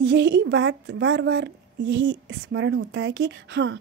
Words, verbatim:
यही बात बार बार यही स्मरण होता है कि हाँ